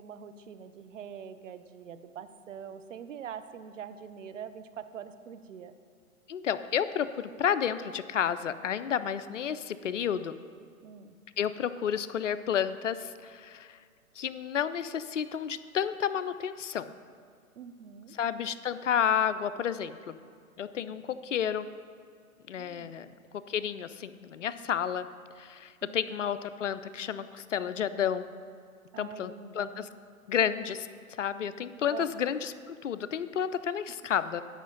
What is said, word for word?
uma rotina de rega, de adubação, sem virar assim jardineira vinte e quatro horas por dia. Então, eu procuro para dentro de casa, ainda mais nesse período, Hum, eu procuro escolher plantas que não necessitam de tanta manutenção, uhum, sabe? De tanta água. Por exemplo, eu tenho um coqueiro, é, coqueirinho assim, na minha sala. Eu tenho uma outra planta que chama costela de Adão. Então, plan- ai, plantas grandes, sabe? Eu tenho plantas aham. grandes por tudo. Eu tenho planta até na escada.